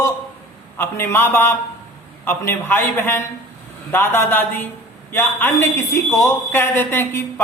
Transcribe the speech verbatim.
अपने माँ बाप, अपने भाई बहन, दादा दादी या अन्य किसी को कह देते हैं कि